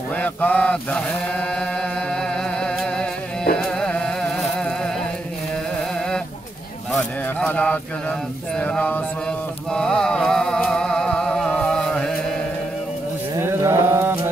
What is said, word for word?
وقد بلي خلات كلم سراس الله